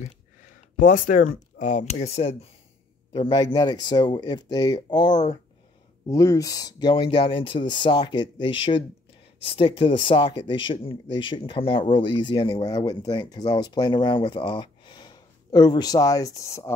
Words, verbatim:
Plus, they're, um, like I said, they're magnetic. So if they are loose going down into the socket, they should stick to the socket. They shouldn't they shouldn't come out real easy anyway, I wouldn't think, because I was playing around with uh, oversized uh,